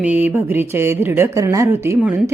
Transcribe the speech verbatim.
मी भगरीचे धिरडं करणार होती म्हणून